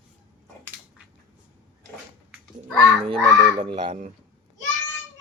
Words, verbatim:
วันนี้มาดูหลานๆ